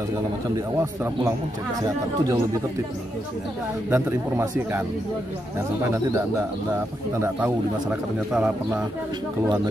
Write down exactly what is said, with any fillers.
segala macam di awal, setelah pulang pun cek kesehatan itu jauh lebih tertib dan terinformasikan, dan sampai nanti tidak apa kita tidak tahu di masyarakat ternyata pernah keluar